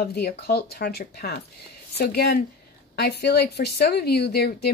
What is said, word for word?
of the occult tantric path. So again, I feel like for some of you, there, there